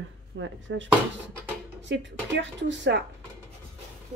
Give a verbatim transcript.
Ouais, ça je pense. C'est cuire tout ça.